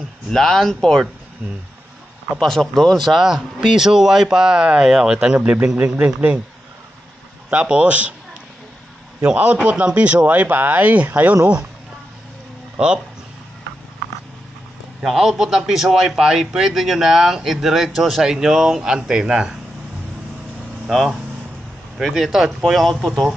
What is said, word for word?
LAN port. Hmm. Papasok doon sa piso wifi. Ayan, kita nyo, blink blink blink blink blink. Tapos yung output ng piso wifi, ayun oh. Op. Yung output ng piso wifi, pwede nyo nang idiretso sa inyong antena. No? Pwede ito, ito po yung output oh.